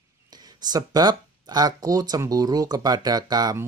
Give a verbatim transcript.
Sebab aku cemburu kepada kamu.